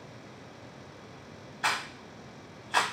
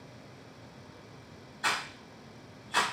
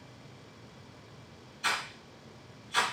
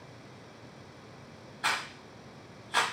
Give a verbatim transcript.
(no speech)